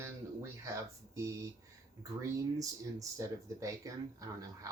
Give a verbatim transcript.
And we have the greens instead of the bacon. I don't know how